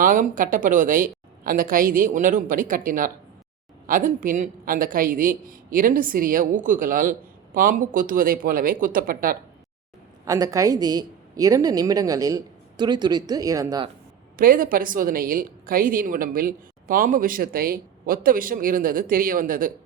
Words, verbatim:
நாகம் கட்டப்படுவதை அந்த கைதி உணரும்படி கட்டினார். அதன் பின் அந்த கைதி இரண்டு சிறிய ஊக்குகளால் பாம்பு கொத்துவதைப் போலவே குத்தப்பட்டார். அந்த கைதி இரண்டு நிமிடங்களில் துடி துடித்து இறந்தார். பிரேத பரிசோதனையில் கைதியின் உடம்பில் பாம்பு விஷத்தை ஒத்த விஷம் இருந்தது தெரிய வந்தது.